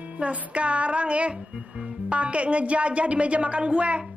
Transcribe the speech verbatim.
Nah sekarang ya, pakai ngejajah di meja makan gue.